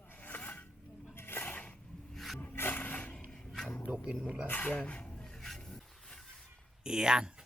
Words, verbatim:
Tandukin mo lahat yan. Iyan.